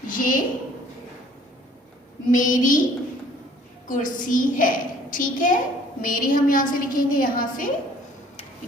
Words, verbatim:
ये मेरी कुर्सी है। ठीक है, मेरी हम यहाँ से लिखेंगे, यहाँ से